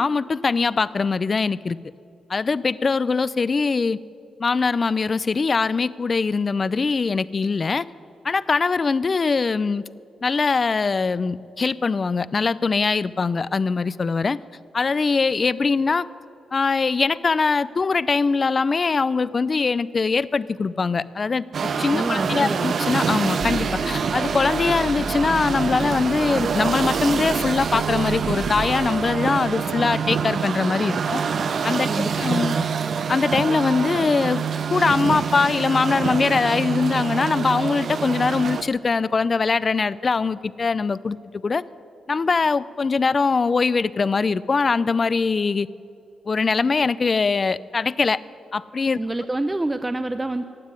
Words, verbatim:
நான் மட்டும் தனியா பார்க்குற மாரி தான் எனக்கு இருக்கு. அதாவது பெற்றோர்களும் சரி, மாமனார், மாமியாரும் சரி, யாருமே கூட இருந்த மாதிரி எனக்கு இல்ல. ஆனா கணவர் வந்து ம் நல்ல ஹெல்ப் பண்ணுவாங்க. நல்ல துணையா இருப்பாங்க. அந்த மாரி சொல்ல வரேன். அதாவது எ எப்படின்னா, ஆ எனக்கான தூங்குற டைம்ல எல்லாமே அவங்களுக்கு வந்து எனக்கு ஏற்படுத்தி குடுப்பாங்க. அதாவது சின்ன குழந்தையா இருந்துச்சுன்னா ஆமா, கண்டிப்பா. அது குழந்தையா இருந்துச்சுன்னா, நம்மளால வந்து நம்ம மட்டுமே ஃபுல்லா பார்க்குற மாரி இருக்கும். ஒரு தாயா நம்மள தான் அது ஃபுல்லா டேக் கேர் பண்ற மாரி இருக்கும். அந்த டைம் அந்த டைம்ல வந்து கூட அம்மா, அப்பா இல்ல மாமனார், மாமியார் யாராவது இருந்தாங்கன்னா, நம்ப அவங்கள்ட்ட கொஞ்ச நேரம் முழிச்சிருக்க அந்த குழந்தை விளையாடுற நேரத்துல அவங்க கிட்ட நம்ம குடுத்துட்டு கூட, நம்ப கொஞ்ச நேரம் ஓய்வு எடுக்கிற மாரி இருக்கும். ஆனா அந்த மாரி ஒரு நிலைமை எனக்கு கிடைக்கல. அப்படி இருக்கும் உங்களுக்கு வந்து உங்க கணவர் தான் வந்து